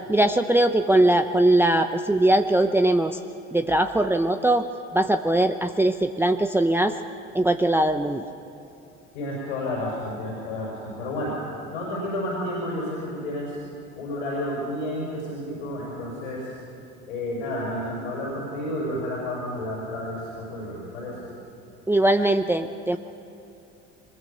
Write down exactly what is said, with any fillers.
Mira, yo creo que con la, con la posibilidad que hoy tenemos de trabajo remoto, vas a poder hacer ese plan que soñás en cualquier lado del mundo. Tienes toda la razón, tienes toda la razón. Pero bueno, no te quito más tiempo, yo sé que tienes un horario bien específico, entonces, eh, nada, me hablar contigo y volver a trabajar otra vez otro día, ¿te parece? Igualmente. Te